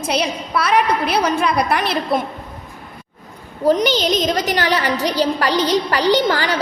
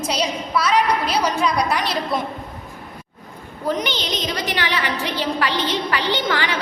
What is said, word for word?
செயல் பாராட்டுக்குரிய ஒன்றாகத்தான் இருக்கும். ஒன்று ஏழு இருபத்தி நாலு அன்று எம் பள்ளியில் பள்ளி மாணவர்